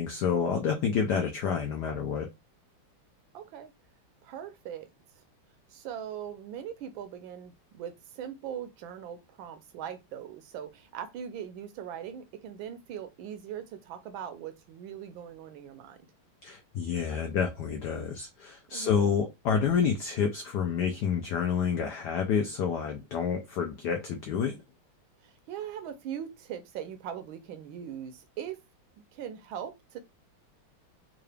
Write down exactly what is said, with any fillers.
So I'll definitely give that a try no matter what. Okay, perfect. So many people begin with simple journal prompts like those. So after you get used to writing, it can then feel easier to talk about what's really going on in your mind. Yeah, it definitely does. Mhm. So, are there any tips for making journaling a habit so I don't forget to do it? Yeah, I have a few tips that you probably can use if can help to